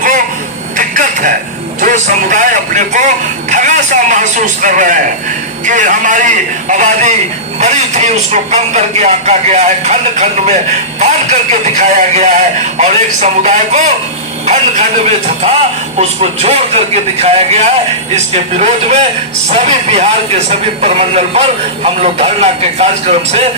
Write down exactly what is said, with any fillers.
जो दिक्कत है, जो समुदाय अपने को ठगा सा महसूस कर रहे हैं कि हमारी आबादी बड़ी थी, उसको कम करके आंका गया है, खंड खंड में बांट करके दिखाया गया है और एक समुदाय को खंड खंड में था उसको जोड़ करके दिखाया गया है। इसके विरोध में सभी बिहार के सभी प्रमंडल पर हम लोग धरना के कार्यक्रम से